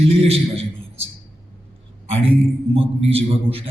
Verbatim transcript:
दिलेल्या शिवाजी महाराज आणि मग मी जेव्हा गोष्ट